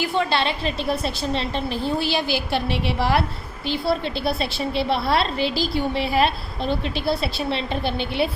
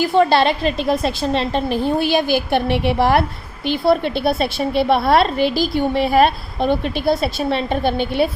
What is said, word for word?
T four direct critical section में enter नहीं हुई है, वेक करने के बाद टी फोर क्रिटिकल सेक्शन के बाहर रेडी क्यू में है और वो क्रिटिकल सेक्शन में एंटर करने के लिए